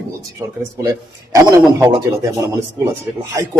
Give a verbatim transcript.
বলছি সরকারি স্কুলে এমন এমন হাওড়া জেলাতে এমন এমন স্কুল আছে যেগুলো হাই